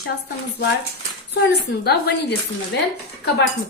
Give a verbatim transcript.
nişastamız var. Sonrasında vanilyasını ve kabartma